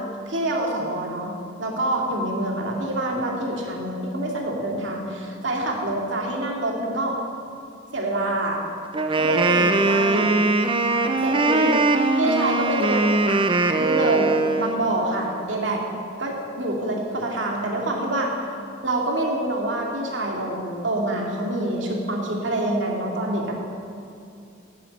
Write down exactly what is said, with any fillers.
พี่เรียนอสม.เนาะแล้วก็อยู่ในเมืองอะแล้วพี่บ้านบ้านพี่อยู่ชั้นพี่ก็ไม่สะดวกเดินทางจะให้ขับรถจะให้นั่งรถมันก็เสียเวลาพี่ชายก็เป็นคนเลยบางบ่อค่ะเอแบกก็อยู่คนละทิศคนละทางแต่ด้วยความที่ว่าเราก็ไม่รู้เนาะว่าพี่ชายเราโตมาเขามีชุดความคิดอะไรยังไงเนาะตอนเด็กอะ